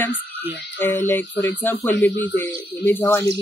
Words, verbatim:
Yeah. Uh, like for example, maybe the, the major one, maybe